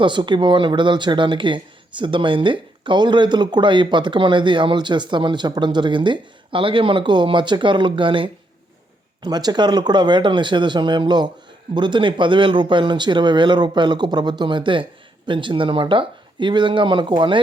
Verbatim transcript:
సుఖీభవన్ విడుదల చేయడానికి సిద్ధమైంది. కౌలు రైతులకు కూడా ఈ పథకం అనేది అమలు చేస్తామని చెప్పడం జరిగింది. అలాగే మనకు మత్స్యకారులకు కానీ మత్స్యకారులకు కూడా వేట నిషేధ సమయంలో భృతిని పదివేల రూపాయల నుంచి ఇరవై వేల రూపాయలకు ప్రభుత్వం అయితే పెంచిందనమాట. ఈ విధంగా మనకు అనేక